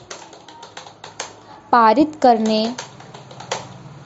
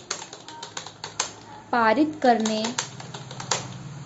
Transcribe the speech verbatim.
पारित करणे